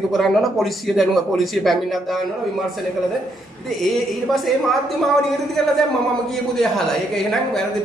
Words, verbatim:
කරන්න ඕන පොලිසිය දැනුම පොලිසිය පැමිණිල්ලක් දාන්න ඕන විමර්ශනය කළද ඉතින් ඒ ඊට පස්සේ මේ මාධ්‍ය මාව නිවැරදි කරලා දැන් මම කියපු දේ අහලා ඒක එහෙනම් වැරදි